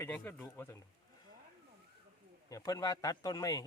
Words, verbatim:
เป็นยังก็ดุว่าซั่นเนี่ยเพิ่นว่าตัดต้นไม้